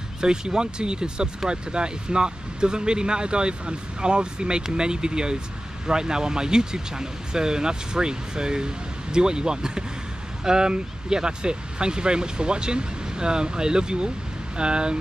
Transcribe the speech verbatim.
So if you want to, you can subscribe to that. If not, doesn't really matter, guys. I'm, I'm obviously making many videos right now on my YouTube channel, so and that's free, so do what you want. um, yeah, that's it. Thank you very much for watching. um, I love you all. um,